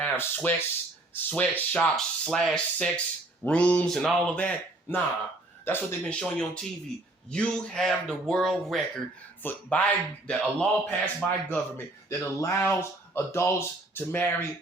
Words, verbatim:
have sweats, sweatshops slash sex rooms and all of that. Nah, that's what they've been showing you on T V. You have the world record for by that a law passed by government that allows adults to marry